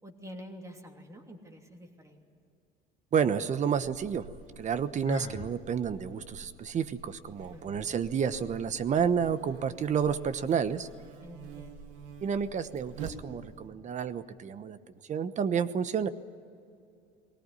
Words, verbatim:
o tienen, ya sabes, ¿no? Intereses diferentes. Bueno, eso es lo más sencillo, crear rutinas que no dependan de gustos específicos, como ponerse al día sobre la semana o compartir logros personales. Entiendo. Dinámicas neutras como recomendar algo que te llamó la atención también funcionan.